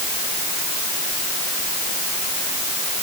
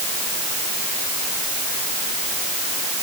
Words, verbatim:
(no speech)